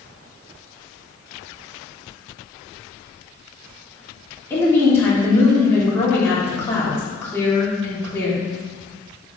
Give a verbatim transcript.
In the meantime, the moon had been growing out of the clouds, clearer and clearer.